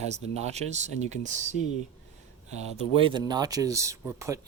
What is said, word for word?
has the notches, and you can see uh, the way the notches were put